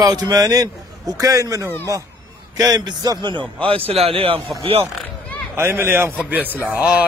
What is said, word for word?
أربعة وثمانين وكاين منهم ما كاين بزاف منهم. هاي السلعه اللي هي مخبيه، هاي ملي هي مخبيه السلعه.